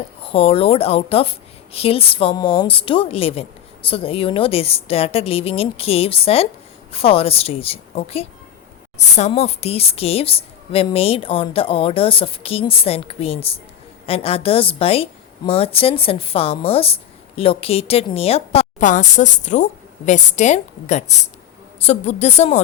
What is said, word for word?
hollowed out of hills for monks to live in. So you know they started living in caves and forest region. Okay. Some of these caves were made on the orders of kings and queens, and others by merchants and farmers located near passes through Western Ghats. So Buddhism